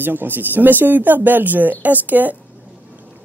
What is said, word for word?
Monsieur Hubert Belge, est-ce que